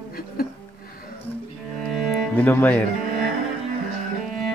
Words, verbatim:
Minum air.